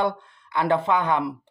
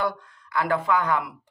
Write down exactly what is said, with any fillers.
anda faham